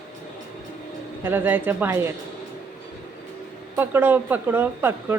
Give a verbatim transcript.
ह्याला जायचं बाहेर. पकडो पकडो पकडो.